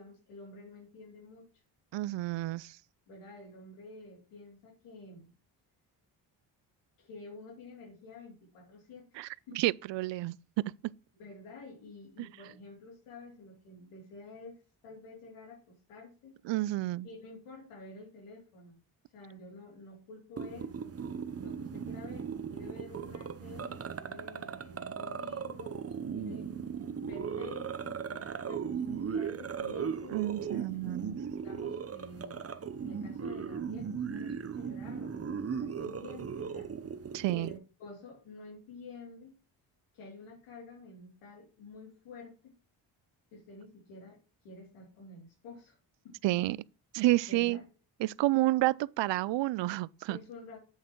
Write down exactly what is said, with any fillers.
el hombre no entiende mucho, uh-huh. ¿verdad? El hombre piensa que, que uno tiene energía veinticuatro siete. ¿Qué problema? ¿Verdad? Y, y por ejemplo, usted a veces lo que desea es tal vez llegar a acostarse uh-huh. y no importa ver el teléfono. O sea, yo no, no culpo eso. Lo que usted quiera ver, si quiere ver una serie, sí. El esposo no entiende que hay una carga mental muy fuerte que usted ni siquiera quiere estar con el esposo. Sí, sí, sí. Es como un rato para uno. Es un rato